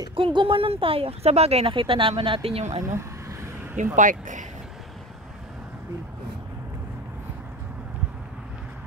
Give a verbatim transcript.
Kung gumanon tayo, sa bagay nakita naman natin yung ano, yung park.